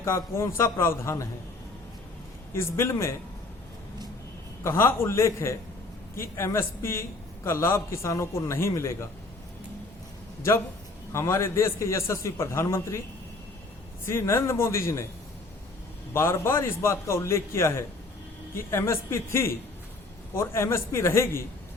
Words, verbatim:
का कौन सा प्रावधान है? इस बिल में कहाँ उल्लेख है कि एमएसपी का लाभ किसानों को नहीं मिलेगा, जब हमारे देश के यशस्वी प्रधानमंत्री श्री नरेंद्र मोदी जी ने बार बार इस बात का उल्लेख किया है कि एमएसपी थी और एमएसपी रहेगी